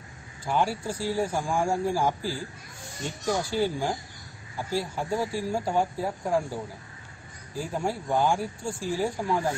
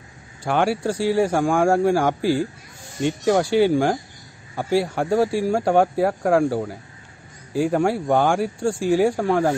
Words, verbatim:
චාරිත්‍ර සීලය සමාදන් වෙන අපි නිත්‍ය වශයෙන්ම අපේ හදවතින්ම තවත් දෙයක් කරන්න ඕනේ. ඒ තමයි වාරිත්‍ර සීලය සමාදන්